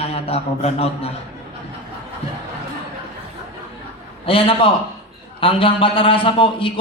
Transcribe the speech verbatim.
Yata ako, burn out na. Ayan na po. Hanggang Batarasa po, ikot.